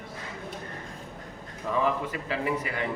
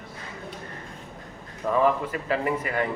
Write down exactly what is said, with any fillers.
हम आपको सिर्फ टर्निंग सिखाएंगे।